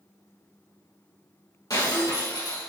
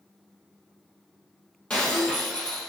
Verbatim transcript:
(no speech)